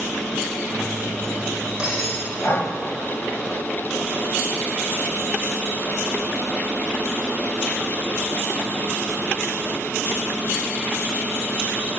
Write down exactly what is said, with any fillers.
(no speech)